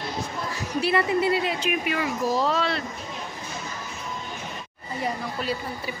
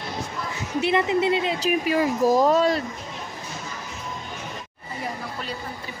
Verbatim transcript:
Hindi natin diniretso yung pure gold. Ayan, ang kulit ng trip